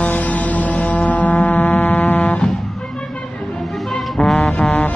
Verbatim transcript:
(no speech)